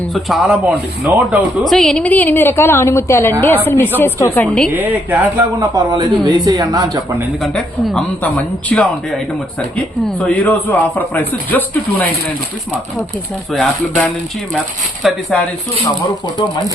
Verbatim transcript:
So చాలా బాగుంది, no doubt. So ఎనిమిది ఎనిమిది రకాల ఆణిముత్యాలండి, అసలు మిస్ చేసుకోకండి. ఏ క్యాట్లాగ్ ఉన్నా పర్వాలేదు వేసేయన్నా అని చెప్పండి, ఎందుకంటే అంత మంచిగా ఉంటాయి ఐటమ్ వచ్చేసరికి. సో ఈ రోజు offer price just two ninety nine rupees మాత్రం. సో యాపిల్ బ్రాండ్ నుంచి మెత్తటి శారీస్, కవర్ ఫోటో మంచి